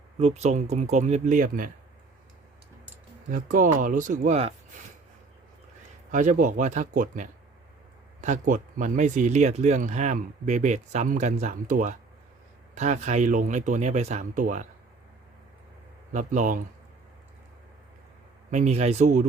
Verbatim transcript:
รูปทรงกลมๆเรียบๆเนี่ยแล้วก็รู้สึกว่าเขาจะบอกว่าถ้ากดเนี่ยถ้ากดมันไม่ซีเรียสเรื่องห้ามเบเบดซ้ำกันสามตัวถ้าใครลงไอ้ตัวนี้ไปสามตัวรับรองไม่มีใครสู้